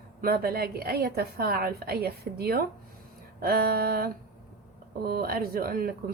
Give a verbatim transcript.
ما بلاقي اي تفاعل في اي فيديو. آه وارجو انكم